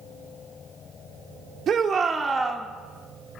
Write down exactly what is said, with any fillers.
Two, one.